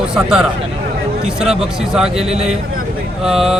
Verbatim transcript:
सातारा तिसरं बक्षीस हा गेलेले